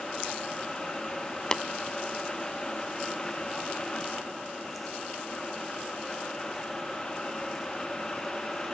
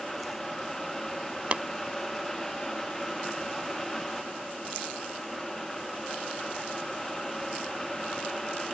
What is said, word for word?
(no speech)